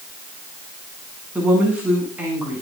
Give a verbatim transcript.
The woman flew angry.